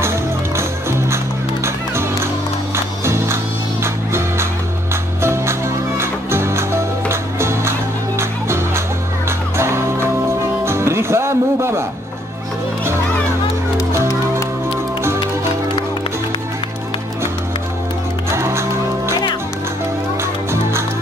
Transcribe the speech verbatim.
Rifamu Baba.